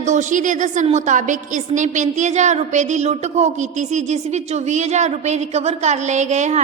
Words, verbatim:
ਦੋਸ਼ੀ ਦੇ ਦੱਸਣ ਮੁਤਾਬਿਕ ਇਸ ਨੇ ਪੈਂਤੀ ਹਜ਼ਾਰ ਰੁਪਏ ਦੀ ਲੁੱਟ ਖੋਹ ਕੀਤੀ ਸੀ, ਜਿਸ ਵਿੱਚੋਂ ਵੀਹ ਹਜ਼ਾਰ ਰੁਪਏ ਰਿਕਵਰ ਕਰ ਲਏ ਗਏ ਹਨ।